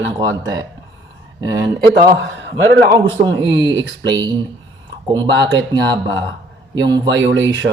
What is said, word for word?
ng konti. And ito, meron lang akong gustong i-explain kung bakit nga ba yung violation